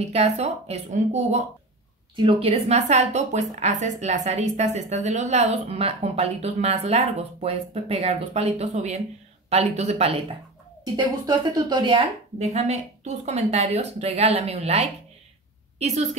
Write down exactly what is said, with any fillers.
En mi caso es un cubo. Si lo quieres más alto, pues haces las aristas estas de los lados con palitos más largos. Puedes pegar dos palitos o bien palitos de paleta. Si te gustó este tutorial, déjame tus comentarios, regálame un like y suscríbete.